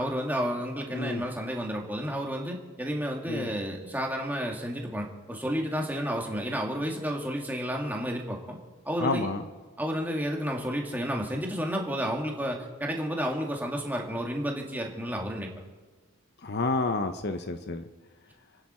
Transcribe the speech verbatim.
அவரு வந்து அவங்களுக்கு என்ன என் ம். மேல சந்தேகம் வந்துற போதுன்னு, அவரு வந்து எதையுமே வந்து ம். சாதாரணமா செஞ்சுட்டு போனாரு. அவர் சொல்லிட்டு தான் செய்யணும்னு அவசியம் இல்ல. ஏன்னா, அவர் வயசுக்கு அவர் சொல்லிட்டு செய்யலாம்னு நம்ம எதிர்பார்ப்போம். அவரு வந்து ஆமா. அவரு வந்து எதுக்கு நம்ம சொல்லிட்டு செய்யணும்? நம்ம செஞ்சுட்டு சொன்னா போதும். அவங்களுக்கு கிடைக்கும்போது அவங்களுக்கு ஒரு சந்தோஷமா இருக்கணும். ஒரு இன்ப அதிர்ச்சியா இருக்கணும்னு அவரும் நினைப்பாரு. ஆ சரி, சரி, சரி.